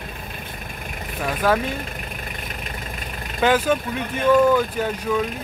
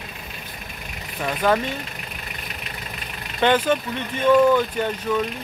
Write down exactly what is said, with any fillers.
Sans amis, personne pour lui dire oh tu es jolie.